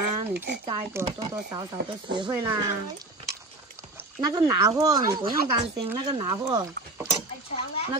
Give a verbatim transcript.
啊，你去摘果多多少少都学会啦。那个拿货你不用担心，那个拿货，那